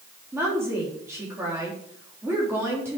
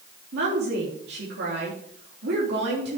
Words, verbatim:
"Mumsy," she cried, "we're going to